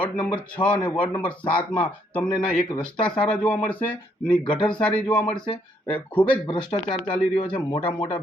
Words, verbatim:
Ward number છ અને ward number સાતમાં તમને ના એક રસ્તા સારા જોવા મળશે, ની ગટર સારી જોવા મળશે. ખૂબ જ ભ્રષ્ટાચાર ચાલી રહ્યો છે. મોટા મોટા